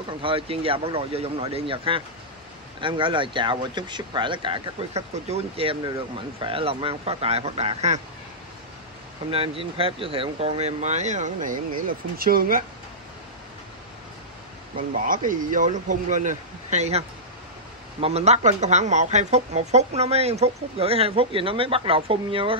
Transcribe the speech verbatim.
Cần Thơ, chuyên gia bản đồ gia dụng nội điện Nhật ha. Em gửi lời chào và chúc sức khỏe tất cả các quý khách cô chú anh chị em đều được mạnh khỏe, làm ăn phát tài phát đạt ha. Hôm nay em xin phép giới thiệu con em máy, cái này em nghĩ là phun sương á, mình bỏ cái gì vô nó phun lên nè, hay ha. Mà mình bắt lên có khoảng một hai phút, một phút nó mới phút phút rưỡi hai phút gì nó mới bắt đầu phun nhau á.